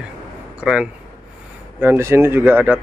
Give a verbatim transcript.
Keren. Dan di sini juga ada